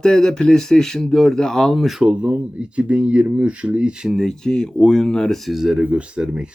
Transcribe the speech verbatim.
Haftaya da PlayStation dörde almış olduğum iki bin yirmi üç yılı içindeki oyunları sizlere göstermek